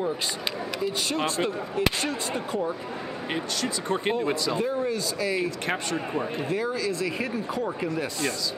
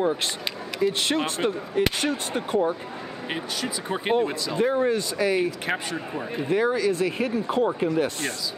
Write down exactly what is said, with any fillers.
works. It shoots uh, the it shoots the cork. It shoots the cork into oh, itself. There is a it's captured cork. There is a hidden cork in this. Yes.